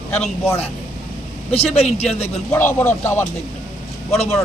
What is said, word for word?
এবং বর্ডারে বেশিরভাগ ইন্টেরিয়র দেখবেন বড় বড় টাওয়ার দেখবেন, বড় বড়